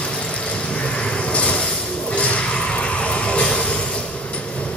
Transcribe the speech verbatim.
(no speech)